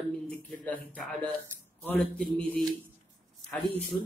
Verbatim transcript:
من ذكر الله تعالى. قال الترمذي حديث